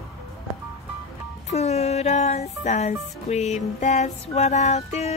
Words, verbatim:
Put on sunscreen, that's what I'll do.